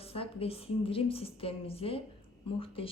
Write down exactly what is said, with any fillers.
ve sindirim sistemimize muhteşem